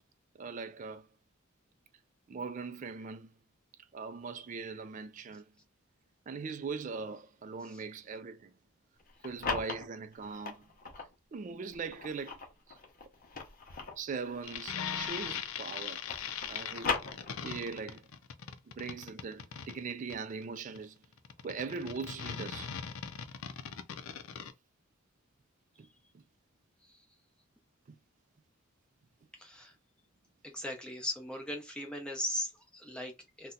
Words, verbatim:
uh, like uh, Morgan Freeman uh, must be another mention, and his voice uh, alone makes everything feels wise and calm. Movies like uh, like Sevens show his power. Uh, he, he like brings the dignity and the emotion is to every role he does. Exactly. So Morgan Freeman is like is